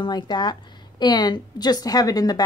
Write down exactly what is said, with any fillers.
like that, and just have it in the back.